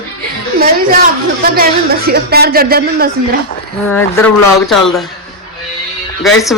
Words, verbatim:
ਮੈਂ ਵੀ ਸਾਹ ਸੁੱਤਾ ਪਿਆ ਹੁੰਦਾ ਸੀ, ਪੈਰ ਜੜ ਜਾਂਦਾ ਹੁੰਦਾ ਸੀ ਮੇਰਾ। ਹਾਂ ਇੱਧਰ ਵਲੌਗ ਚੱਲਦਾ ਗਾਇਸ।